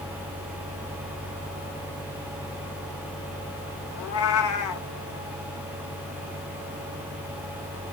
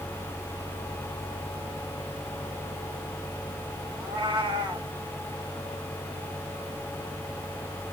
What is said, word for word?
(no speech)